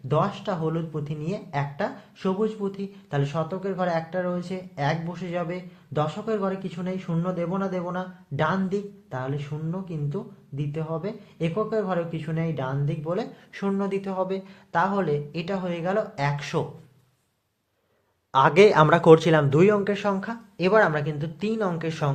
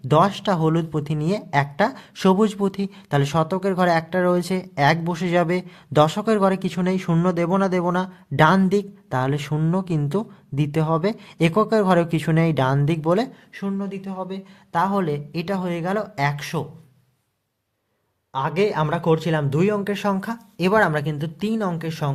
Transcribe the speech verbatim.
দশটা হলুদ পুঁথি নিয়ে একটা সবুজ পুঁথি। তাহলে শতকের ঘরে একটা রয়েছে, এক বসে যাবে। দশকের ঘরে কিছু নেই, শূন্য দেব না দেব না ডান দিক, তাহলে শূন্য কিন্তু দিতে হবে। এককের ঘরে কিছু নেই, ডান দিক বলে শূন্য দিতে হবে। তাহলে এটা হয়ে গেল একশো। আগে আমরা করছিলাম দুই অঙ্কের সংখ্যা, এবার আমরা কিন্তু তিন অঙ্কের সংখ্যা